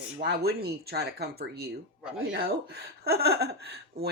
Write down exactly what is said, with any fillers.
Why wouldn't he try to comfort you? Right. You know, when